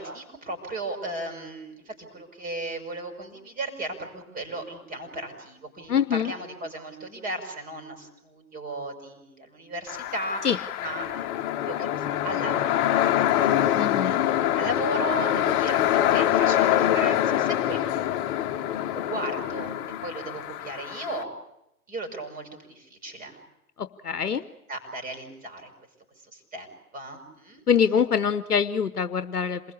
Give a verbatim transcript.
ti dico proprio, ehm, infatti quello che volevo condividerti era proprio quello, il piano operativo, quindi Mh-mh. parliamo di cose molto diverse, non studio di all'università, Sì. ma io che al lavoro. Mh-mh. Ehm, al lavoro devo dirti che faccio la differenza se qualcuno lo guardo e poi lo devo copiare io, io lo trovo molto più difficile Okay. da da realizzare questo questo step, mh. Quindi comunque non ti aiuta a guardare le per